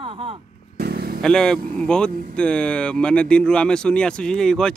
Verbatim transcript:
हेले बहुत माने दिन रु आमे सुनी आसु जे ई गछ